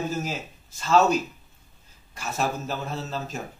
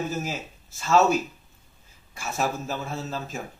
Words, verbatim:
중에 사 위 가사 분담을 하는 남편.